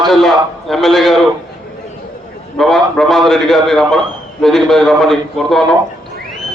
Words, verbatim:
MLA గారు బ్రహ్మాందర్ రెడ్డి గారిని రమ్మ వేదిక మీద రమ్మని కోరుతా ఉన్నాం.